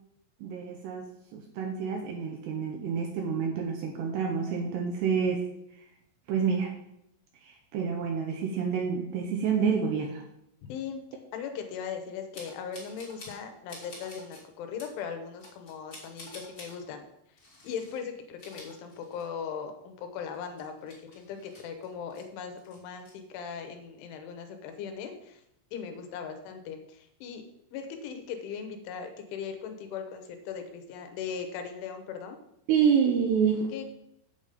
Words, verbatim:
de esas sustancias en el que en, el- en este momento nos encontramos. Entonces, pues mira, pero bueno, decisión del, decisión del gobierno. Sí, algo que te iba a decir es que, a ver, no me gustan las letras del narcocorrido, pero algunos como soniditos sí me gustan. Y es por eso que creo que me gusta un poco, un poco la banda, porque siento que trae como, es más romántica en, en algunas ocasiones y me gusta bastante. Y ves que te dije que te iba a invitar, que quería ir contigo al concierto de Cristian, de Karin León, perdón. Sí,